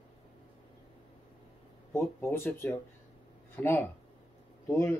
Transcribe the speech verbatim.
보, 보십시오. 하나, 둘,